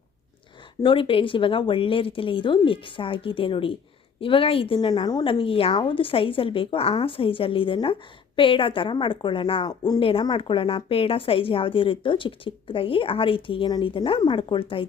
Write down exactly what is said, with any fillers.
ನೋಡಿ ಫ್ರೆಂಡ್ಸ್, ಇವಾಗ ಒಳ್ಳೆ ರೀತಿಯಲ್ಲಿ ಇದು ಮಿಕ್ಸ್ ಆಗಿದೆ ನೋಡಿ. ಇವಾಗ ಇದನ್ನು ನಾನು ನಮಗೆ ಯಾವುದು ಸೈಜಲ್ಲಿ ಬೇಕೋ ಆ ಸೈಜಲ್ಲಿ ಇದನ್ನು ಪೇಡ ಥರ ಮಾಡ್ಕೊಳ್ಳೋಣ, ಉಂಡೆನ ಮಾಡ್ಕೊಳ್ಳೋಣ. ಪೇಡ ಸೈಜ್ ಯಾವುದಿರುತ್ತೋ ಚಿಕ್ಕ ಚಿಕ್ಕದಾಗಿ ಆ ರೀತಿಗೆ ನಾನು ಇದನ್ನು ಮಾಡ್ಕೊಳ್ತಾ ಇದ್ದೀನಿ.